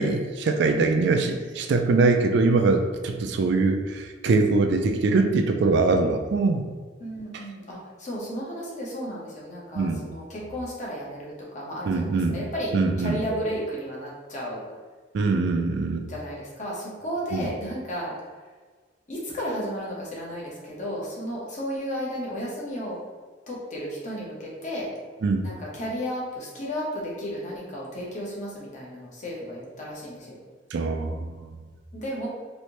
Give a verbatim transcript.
社会的には し, したくないけど、今がちょっとそういう傾向が出てきてるっていうところはあるの。うん。うんうん、あ、そう、その話でそうなんですよ。なんか、そうん。の結婚したら辞めるとか、まあ、あうん。るじゃないですか。やっぱりうん。キャリアブレイクにはなっちゃううん。うん。じゃないですか。そこで、うん。なんか、いつから始まるのか知らないですけど、その、そういう間にお休みを取ってる人に向けて、うん。なんかキャリアアップ、スキルアップできる何かを提供しますみたいなのを政府が言ったらしいんですよ。ああ。でも